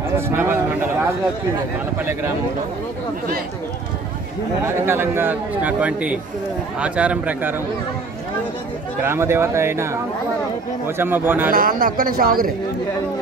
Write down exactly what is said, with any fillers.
కృష్ణాబాద్ మండలం మాలపల్లె గ్రామంలో అనాదికాలంగా వచ్చినటువంటి ఆచారం ప్రకారం గ్రామదేవత అయిన పోచమ్మ బోనాలు